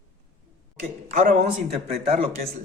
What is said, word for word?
Ok, ahora vamos a interpretar lo que es